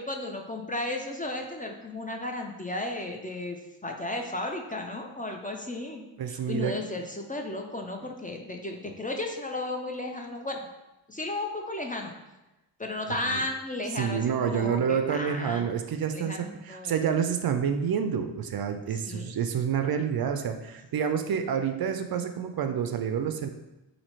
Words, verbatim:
Cuando uno compra eso, se debe tener como una garantía de, de falla de fábrica, ¿no? O algo así. Pues Y lo debe mira, ser súper loco, ¿no? Porque de- yo te creo, yo eso no lo veo muy lejano. Bueno, sí lo veo un poco lejano, pero no tan lejano, sí, así no, yo no como lo que veo tan lejano. Es tan que ya están, sa- lejano o sea, ya los están vendiendo. O sea, eso, es- Sí. eso es una realidad. O sea, digamos que ahorita eso pasa como cuando salieron los celulares.